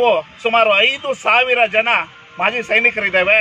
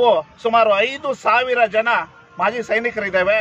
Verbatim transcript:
ಸುಮಾರು ಐದು ಸಾವಿರ ಜನ ಮಾಜಿ ಸೈನಿಕರಿದ್ದೇವೆ.